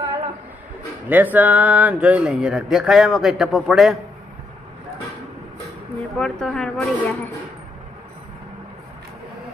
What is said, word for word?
Lesson જોઈ લઈએ જરાક. દેખાય આમાં કઈ ટપો પડે? પડતો હાર પડી ગયા.